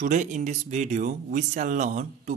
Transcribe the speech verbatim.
Today in this video we shall learn to